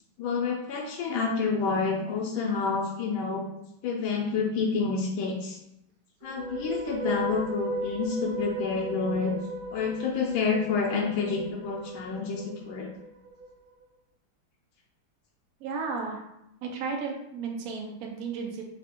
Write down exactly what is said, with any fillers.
Well, reflection afterward also helps, you know, prevent repeating mistakes. Have you developed routines to prepare your or to prepare for unpredictable challenges at work? Yeah, I try to maintain contingency